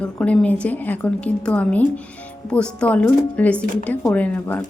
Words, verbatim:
করে মেজে এখন কিন্তু আমি পোস্ত আলুর রেসিপিটা করে নেব।